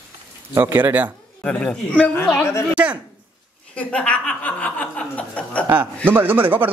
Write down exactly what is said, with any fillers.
Okay ರೆಡಿಯಾ? ಹಾಂ ದುಂಬರಿ ದುಂಬರಿ ಗೋಪಾಡ